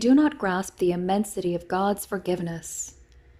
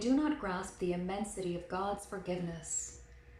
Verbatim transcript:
do not grasp the immensity of God's forgiveness.